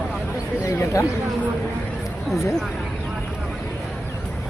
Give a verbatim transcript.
জায়গাটা এই যে